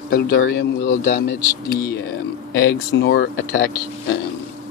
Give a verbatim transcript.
Paludarium will damage the um, eggs nor attack um,